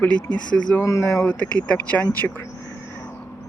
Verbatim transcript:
Літній сезон, такий тапчанчик